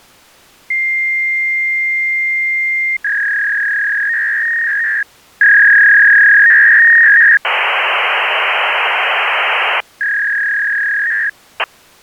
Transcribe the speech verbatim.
(no speech)